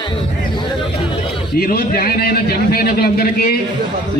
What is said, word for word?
ఈ రోజు జాయిన్ అయిన జన సైనికులందరికీ